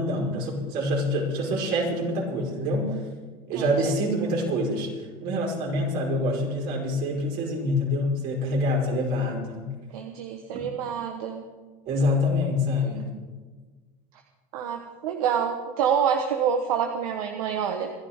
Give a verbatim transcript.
Não, já sou, já, já, já sou chefe de muita coisa, entendeu? Eu já decido muitas coisas. No relacionamento, sabe, eu gosto de, sabe, ser princesinha, entendeu? Ser carregado, ser levado. Entendi, ser mimada. Exatamente, sabe? Ah, legal. Então eu acho que eu vou falar com minha mãe, mãe, olha.